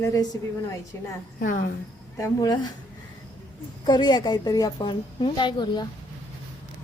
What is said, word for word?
Recipe बनवायची ना, हा त्यामुळं करूया काहीतरी आपण. काय करूया?